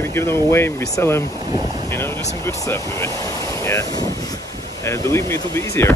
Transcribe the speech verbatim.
We give them away, maybe sell them, you know, do some good stuff with it. Yeah. And believe me, it will be easier.